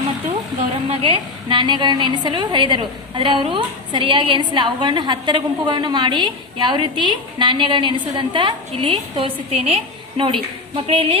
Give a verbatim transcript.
ಮತ್ತು ಗೌರಮ್ಮಗೆ ನಾಣ್ಯಗಳನ್ನು ಎಣಿಸಲು ಹೇಳಿದರು. ಆದರೆ ಅವರು ಸರಿಯಾಗಿ ಎಣಿಸಿಲ್ಲ. ಅವುಗಳನ್ನು ಹತ್ತರ ಗುಂಪುಗಳನ್ನು ಮಾಡಿ ಯಾವ ರೀತಿ ನಾಣ್ಯಗಳನ್ನು ಎಣಿಸುವುದಂತ ಇಲ್ಲಿ ತೋರಿಸುತ್ತೇನೆ ನೋಡಿ. ಮಕ್ಕಳೇ, ಇಲ್ಲಿ